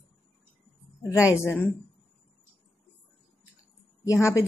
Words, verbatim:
Ryzen यहाँ पे